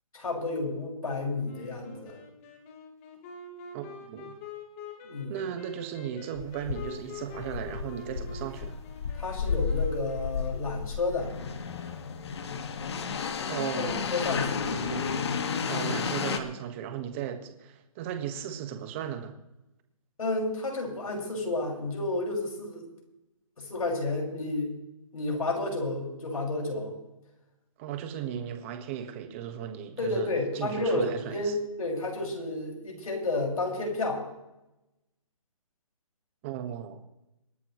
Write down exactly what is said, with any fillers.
差不多有五百米的样子。哦，那那就是你这五百米就是一次滑下来，然后你再怎么上去的？它是有那个缆车的。哦，缆车上去。哦，缆车再让你上去，然后你再，那它一次是怎么算的呢？嗯，它这个不按次数啊，你就六十四四块钱，你你滑多久就滑多久。哦，就是你你滑一天也可以，就是说你就是对对对，它就进去出来一算一次。天，对，它就是一天的当天票。哦，